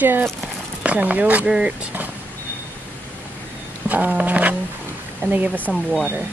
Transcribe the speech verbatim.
chip, some yogurt, um, and they gave us some water.